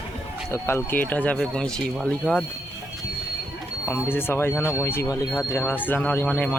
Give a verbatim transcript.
তো কালকে এটা যাবে বৈঁচি বালিঘাট। কম বেশি সবাই জানো বৈঁচি বালিঘাট আঠাশ জানুয়ারি মানে